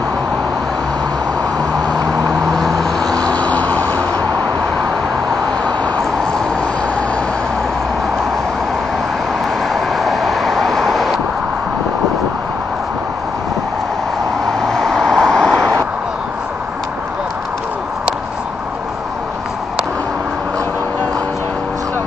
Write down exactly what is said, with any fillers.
(no speech)